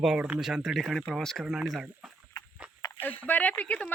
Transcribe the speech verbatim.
आवडतं शांत ठिकाणी प्रवास करणं आणि झाड बऱ्यापैकी तुम्हाला